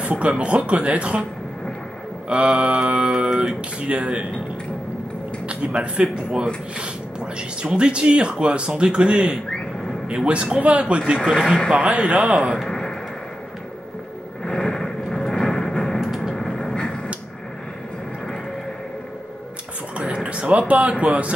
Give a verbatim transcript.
Il faut quand même reconnaître euh, qu'il est, qu'il est mal fait pour, pour la gestion des tirs, quoi, sans déconner. Et où est-ce qu'on va, quoi, avec des conneries pareilles, là? Faut reconnaître que ça va pas, quoi. Ça